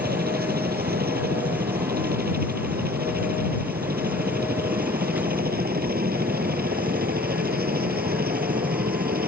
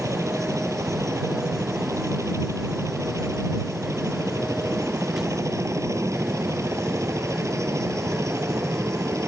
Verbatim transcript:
(no speech)